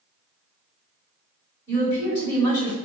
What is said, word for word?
You appear to be much